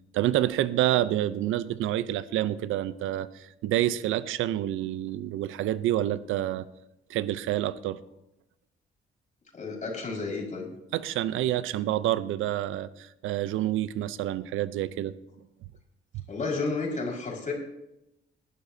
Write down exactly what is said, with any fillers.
طب انت بتحب بقى ب- بمناسبة نوعية الافلام وكده، انت دايس في الاكشن وال... والحاجات دي، ولا انت بتحب الخيال اكتر؟ اكشن زي ايه طيب؟ اكشن، اي اكشن بقى، ضرب بقى، آه، جون ويك مثلا، حاجات زي كده. والله جون ويك انا حرفيا